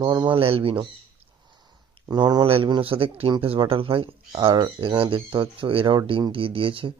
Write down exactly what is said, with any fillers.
Normal albino normal অ্যালবিনোর সাথে cream face butterfly. আর এখানে দেখতে পাচ্ছ এরাও ডিম দিয়ে দিয়েছে।